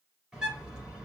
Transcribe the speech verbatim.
(no speech)